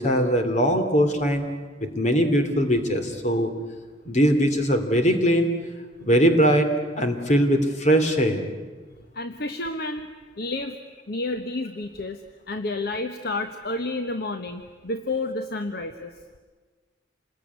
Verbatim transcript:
has a long coastline with many beautiful beaches. So these beaches are very clean, very bright, and filled with fresh air. And fishermen live near these beaches, and their life starts early in the morning before the sun rises.